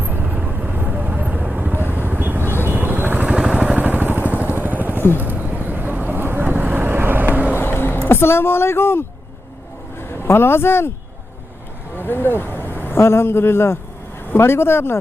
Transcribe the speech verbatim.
আসসালামু আলাইকুম, ভালো আছেন? আলহামদুলিল্লাহ। বাড়ি কোথায় আপনার?